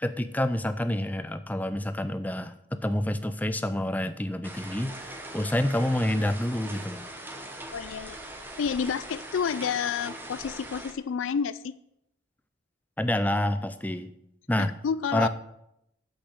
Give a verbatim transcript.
Ketika misalkan nih, eee, kalau misalkan udah ketemu face to face sama orang yang ti lebih tinggi, usahain kamu menghindar dulu gitu loh. Oh iya. Oh iya, di basket tuh ada posisi-posisi pemain nggak sih? Adalah pasti. Nah, Itu kalau orang